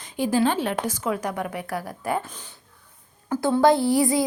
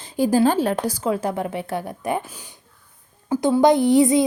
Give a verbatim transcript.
ಇದನ್ನು ಲಟ್ಟಿಸ್ಕೊಳ್ತಾ ಬರಬೇಕಾಗತ್ತೆ. ತುಂಬ ಈಸಿ